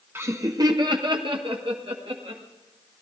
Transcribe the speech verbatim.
(no speech)